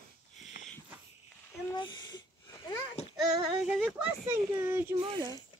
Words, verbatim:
Euh, ça fait quoi cinq jumeaux là?